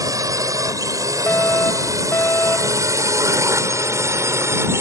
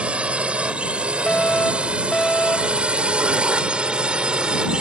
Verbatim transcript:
(no speech)